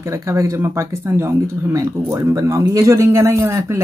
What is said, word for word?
के रखा हुआ है कि जब मैं पाकिस्तान जाऊंगी तो फिर मैं इनको गोल्ड में बनवाऊंगी। ये जो रिंग है ना, ये मैं अपने